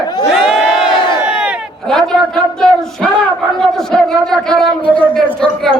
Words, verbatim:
রাজাকারদের সারা বাংলাদেশের রাজাকার আলবদরদের চক্রান্ত